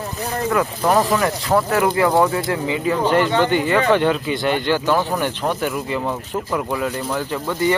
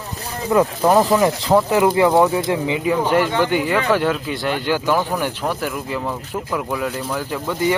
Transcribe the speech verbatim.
મિત્રો ત્રણસો ને છોતેર રૂપિયા ભાવ થયો છે। મીડિયમ સાઈઝ બધી એક જ હરકી સાઈઝ છે। ત્રણસો ને છોતેર રૂપિયામાં સુપર ક્વોલિટી માલ છે બધી।